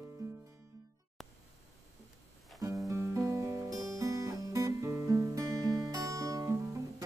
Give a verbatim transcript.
(no speech)